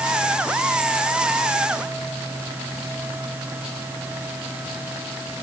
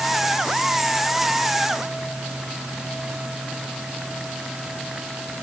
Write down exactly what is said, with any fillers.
(no speech)